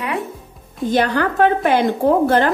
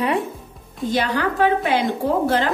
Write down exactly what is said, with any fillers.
है। यहाँ पर पैन को गरम